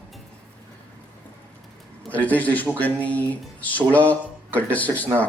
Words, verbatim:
रितेश देशमुख यांनी सोळा कंटेस्टंट्सना